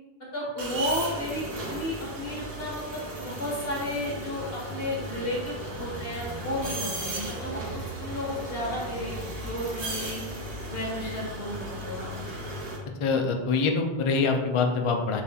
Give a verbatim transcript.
मतलब वो मेरी इतनी अपनी इतना मतलब बहुत सारे जो अपने रिलेटिव्स होते हैं वो नहीं होते, मतलब वो कुछ उन लोगों से ज़्यादा मेरे क्लोज़ हैं, मेरी वेल विशर बोल लो थोड़ा। अच्छा, अ, तो ये तो रही आपकी बात जब आप पढ़ाई